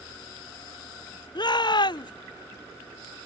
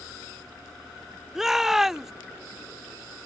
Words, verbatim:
No!